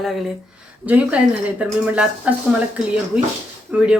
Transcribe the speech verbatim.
लागले. जेही काय झाले तर मी म्हटलं आत्ताच तुम्हाला क्लिअर होईल व्हिडिओ